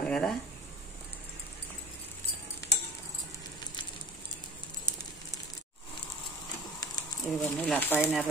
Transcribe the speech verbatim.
కదా. ఇదిగోండి ఇలా పైన